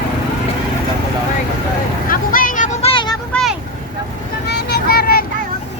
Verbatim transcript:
Aku bayang, aku bayang, aku bayang. Kamu jangan negerin tayo.